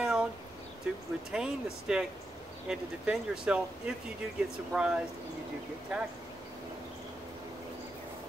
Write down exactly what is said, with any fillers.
down to retain the stick and to defend yourself if you do get surprised and you do get tackled.